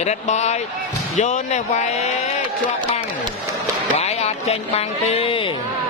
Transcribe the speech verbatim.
Red boy Yon này vay chua băng vay ở trên băng tì